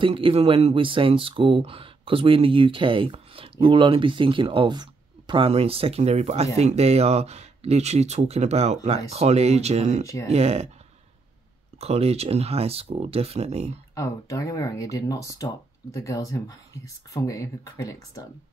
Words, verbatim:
think even when we're saying school, because we're in the U K, we will only be thinking of primary and secondary, but I yeah. think they are literally talking about like college and, college, yeah. yeah, college and high school, definitely. Oh, don't get me wrong, it did not stop the girls in my from getting acrylics done.